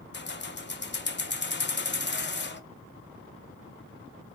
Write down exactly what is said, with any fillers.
(no speech)